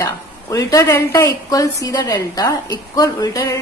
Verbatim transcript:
उल्टा delta equal सीधा delta equal उल्टा डेल्टा